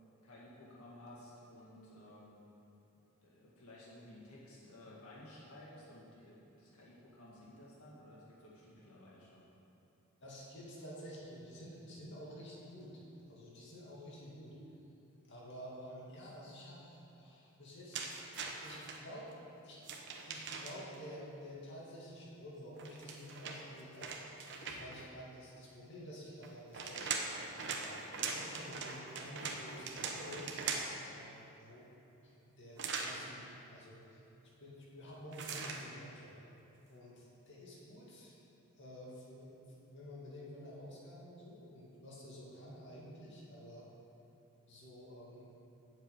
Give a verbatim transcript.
kein Programm hast und äh, vielleicht irgendwie einen Text äh, reinschreibst und die, das K I-Programm sieht das dann, oder das gibt es ja bestimmt mittlerweile schon? Das gibt es tatsächlich, die sind, die sind auch richtig gut, also die sind auch richtig gut, aber äh, ja, also ich habe bis jetzt, ich glaube, ich, ich glaub, der, der tatsächliche Grund, warum ich das nicht ausprobiert habe, das ist das Problem, das ich da habe. So, ähm,